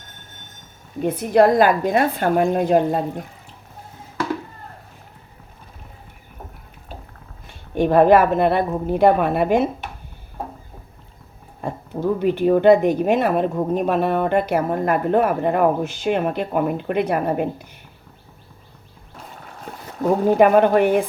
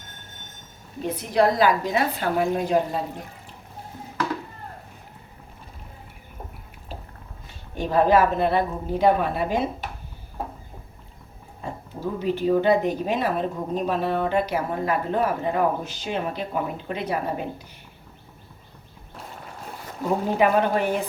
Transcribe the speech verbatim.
বেশি জল লাগবে না, সামান্য জল লাগবে। এইভাবে আপনারা ঘুগনিটা বানাবেন আর পুরো ভিডিওটা দেখবেন। আমার ঘুগনি বানানোটা কেমন লাগলো আপনারা অবশ্যই আমাকে কমেন্ট করে জানাবেন। ঘুগনিটা আমার হয়ে